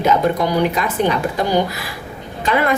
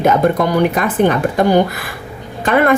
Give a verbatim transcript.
tidak berkomunikasi, nggak bertemu, kalian